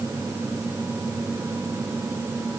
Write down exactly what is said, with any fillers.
(no speech)